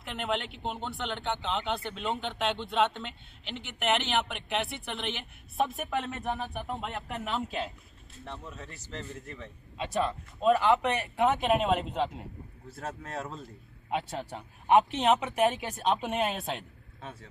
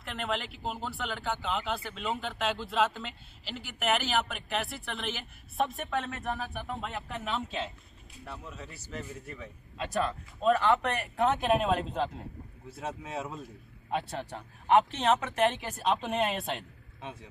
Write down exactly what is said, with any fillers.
करने वाले कि कौन कौन सा लड़का कहाँ कहाँ से बिलोंग करता है गुजरात में, इनकी तैयारी यहाँ पर कैसे चल रही है। सबसे पहले मैं जानना चाहता हूँ भाई आपका नाम क्या है? नामोर हरीश भाई विरजी भाई। अच्छा, और आप कहाँ के रहने वाले गुजरात में? गुजरात में अरवल्ली। अच्छा अच्छा, आपकी यहाँ पर तैयारी कैसे, आप तो नए आए हैं शायद? हाँ जी।